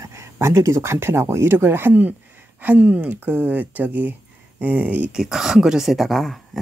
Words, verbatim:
만들기도 간편하고 이걸 한 한 그 저기 에, 이렇게 큰 그릇에다가